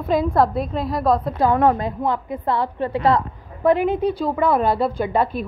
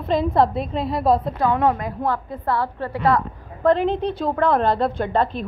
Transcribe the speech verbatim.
Friends, आप देख रहे हैं गॉसिप टाउन और मैं हूं आपके साथ कृतिका। परिणीति चोपड़ा और राघव चड्ढा की